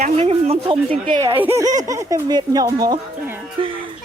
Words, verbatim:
ยังนี่มันทมจริงๆไอ้เมียดหย่อมเหรอ